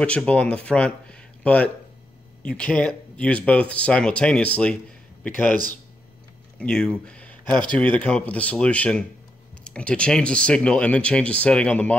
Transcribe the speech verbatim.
switchable on the front, but you can't use both simultaneously because you have to either come up with a solution to change the signal and then change the setting on the monitor